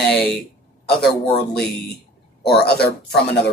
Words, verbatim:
a otherworldly or other from another